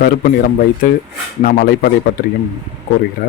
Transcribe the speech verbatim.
கருப்பு நிறம் வைத்து நாம் அழைப்பதை பற்றியும் கூறுகிறார்.